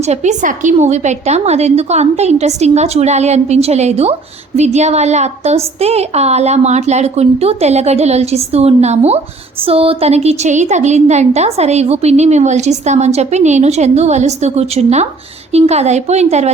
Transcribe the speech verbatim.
చెప్పి సఖీ మూవీ పెట్టాం. అది ఎందుకు అంత ఇంట్రెస్టింగ్గా చూడాలి అనిపించలేదు. విద్య వాళ్ళ అత్త వస్తే అలా మాట్లాడుకుంటూ తెల్లగడ్డలు ఒలిచిస్తూ ఉన్నాము. సో తనకి చెయ్యి తగిలిందంట. సరే ఇవ్వు పిన్ని మేము ఒలిచిస్తామని చెప్పి నేను చందు వలుస్తూ కూర్చున్నాం. ఇంకా అది అయిపోయిన తర్వాత